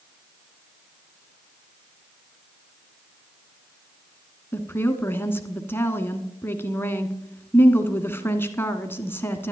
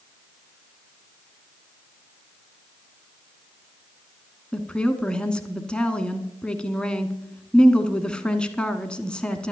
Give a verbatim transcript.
The Preobrazhénsk battalion, breaking rank, mingled with the French Guards and sat